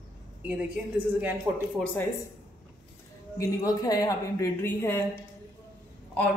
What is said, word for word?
ये देखिए, this is again forty four size. Guinea work है, यहाँ पे एम्ब्रॉयडरी है।